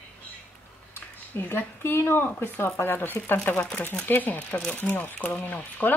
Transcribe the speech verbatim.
il gattino, questo l'ho pagato settantaquattro centesimi, è proprio minuscolo minuscolo.